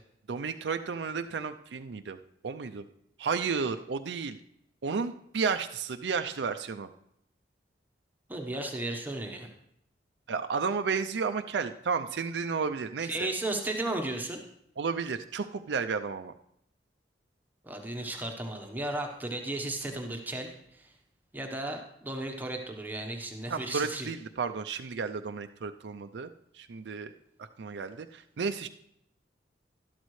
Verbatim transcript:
Dominic Toretto'nun oynadığı bir tane film miydi? O muydu? Hayır, o değil. Onun bir yaşlısı, bir yaşlı versiyonu. Oğlum bir yaşta bir yarış oynuyor ya. Ya adama benziyor ama kel. Tamam, senin dediğin olabilir. Neyse. Jason Statham'a mı diyorsun? Olabilir. Çok popüler bir adam ama. Adını çıkartamadım. Ya Rock'tır ya Jason Statham'dır kel. Ya da Dominic Toretto'dur yani ikisinden Tamam, birisi Toretto film. değildi, pardon. Şimdi geldi Dominic Toretto olmadı. Şimdi aklıma geldi. Neyse.